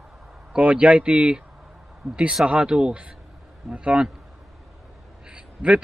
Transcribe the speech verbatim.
Ko jaiti di sahaduth. Mathon.